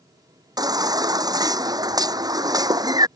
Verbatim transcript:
(no speech)